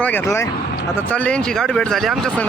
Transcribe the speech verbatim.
घेतलाय आता चालले यांची गाडी भेट झाली आमच्या संग